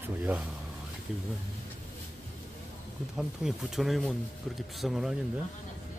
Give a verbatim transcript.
이야, 이렇게 한 통에 구천 원이면 그렇게 비싼 건 아닌데?